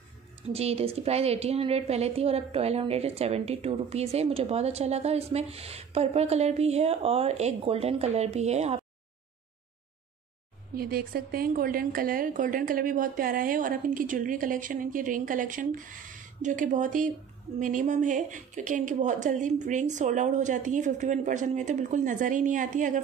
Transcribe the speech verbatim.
जी। तो इसकी price eighteen hundred पहले थी और अब twelve hundred seventy two rupees है। मुझे बहुत अच्छा लगा। इसमें पर्पल कलर भी है और एक गोल्डन कलर भी है। आप ये देख सकते हैं गोल्डन कलर गोल्डन कलर भी बहुत प्यारा है। और अब इनकी ज्वेलरी कलेक्शन, इनकी रिंग कलेक्शन जो कि बहुत ही मिनिमम है, क्योंकि इनकी बहुत जल्दी रिंग सोल्ड आउट हो जाती है। फिफ्टी वन परसेंट में तो बिल्कुल नज़र ही नहीं आती है। अगर